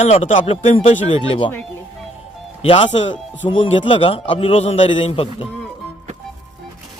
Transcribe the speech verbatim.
वाटतं आपल्याला कमी पैसे भेटले बा, या असं सुंगून घेतलं का आपली रोजंदारी जाईन फक्त.